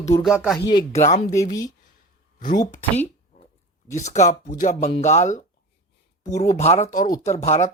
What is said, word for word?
दुर्गा का ही एक ग्राम देवी रूप थी जिसका पूजा बंगाल, पूर्व भारत और उत्तर भारत